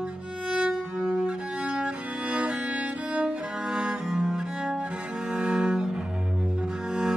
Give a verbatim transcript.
(no speech)